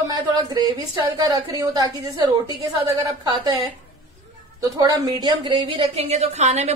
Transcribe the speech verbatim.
मैं थोड़ा gravy style का रख रही हूँ ताकि जैसे रोटी के साथ अगर आप खाते हैं तो थोड़ा मीडियम ग्रेवी रखेंगे तो खाने में